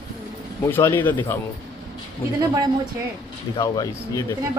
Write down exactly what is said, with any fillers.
मूछ वाली इधर दिखाओ। कितने बड़े मूछ है दिखाओ गाइस, ये देखो।